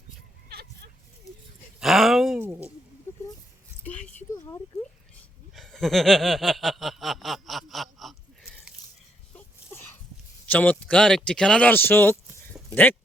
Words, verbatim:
Au. काय शिदू हार कर. চমৎকার একটি খেলা দর্শক দেখ